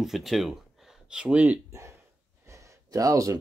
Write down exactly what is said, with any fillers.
for two. Sweet. Thousand.